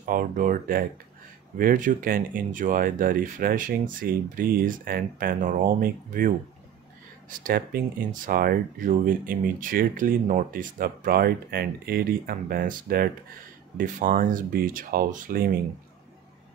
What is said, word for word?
outdoor deck, where you can enjoy the refreshing sea breeze and panoramic view. Stepping inside, you will immediately notice the bright and airy ambience that defines beach house living.